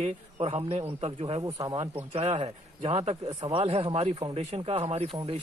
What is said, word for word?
और हमने उन तक जो है वो सामान पहुंचाया है। जहां तक सवाल है हमारी फाउंडेशन का, हमारी फाउंडेशन